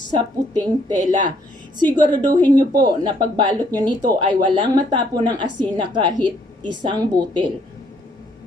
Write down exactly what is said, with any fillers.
sa puting tela. Siguraduhin nyo po na pagbalot nyo nito ay walang matapo ng asin na kahit isang butil.